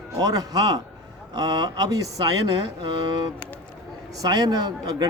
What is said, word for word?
और हाँ, अब इस सायन सायन